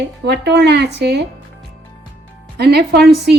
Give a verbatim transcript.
વટોણા છે અને ફણસી